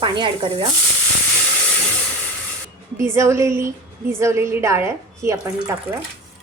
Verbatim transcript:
पाणी ॲड करूया. भिजवलेली भिजवलेली डाळ आहे ही आपण टाकूया.